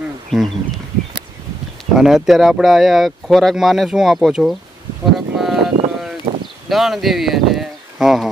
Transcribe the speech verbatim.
અને અત્યારે આપણે આયા ખોરાક માને શું આપો છો? ખોરાકમાં દાણ દેવી અને હા હા